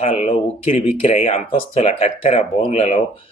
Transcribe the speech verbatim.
హాల్లో ఉక్కిరి బిక్కిరై అంతస్తుల కత్తెర బోన్లలో